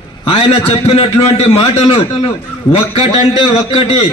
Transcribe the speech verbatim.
ఆయన చెప్పినటువంటి మాటలు ఒక్కటంటే ఒక్కటి